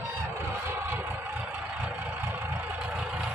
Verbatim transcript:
(no speech)